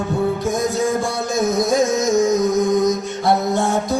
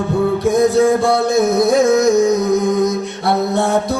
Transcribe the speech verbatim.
ভুকে যে বলে আল্লাহ।